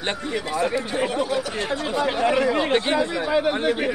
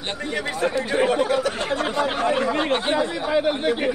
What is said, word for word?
لكن